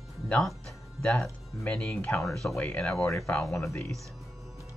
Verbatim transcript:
not that many encounters away, and I've already found one of these.